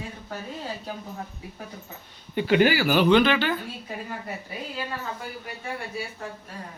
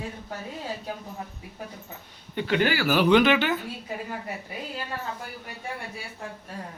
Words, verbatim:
ಹದಿನೈದು ರೂಪಾಯಿ ಕೆಂಪು ಹತ್ತು ಇಪ್ಪತ್ತು ರೂಪಾಯಿ. ಈಗ ಕಡಿಮೆ ಆಗ್ಯದ ಹೂವಿನ ರೇಟ್? ಈಗ ಕಡಿಮೆ ಆಗೈತ್ರಿ. ಏನಾರ ಹಬ್ಬ ಗಿಬ್ಬ ಇದ್ದಾಗ ಜಾಸ್ತಿ